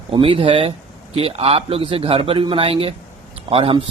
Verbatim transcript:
उम्मीद है कि आप लोग इसे घर पर भी मनाएंगे और हम